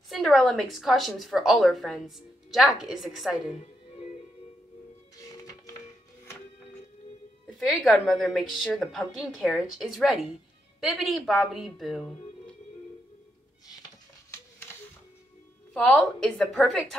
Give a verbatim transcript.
Cinderella makes costumes for all her friends. Jack is excited. The fairy godmother makes sure the pumpkin carriage is ready. Bibbidi bobbidi boo. Fall is the perfect time